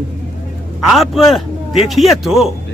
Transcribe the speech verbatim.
आप देखिए तो